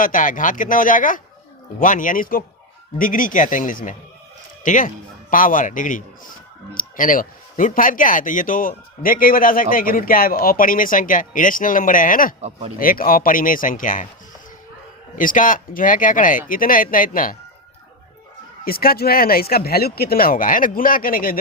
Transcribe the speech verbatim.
होता है घात कितना हो जाएगा वन, यानी इसको डिग्री कहते हैं इंग्लिश में, ठीक है, पावर डिग्री। ये देखो रूट फाइव क्या है, तो ये तो देख के ही बता सकते हैं कि रूट क्या है, अपरिमेय संख्या है, इरेशनल नंबर है, है ना, एक अपरिमेय संख्या है। इसका जो है क्या करा है, इतना इतना इतना, इसका जो है ना, इसका वैल्यू कितना होगा, है ना, गुना करने के लिए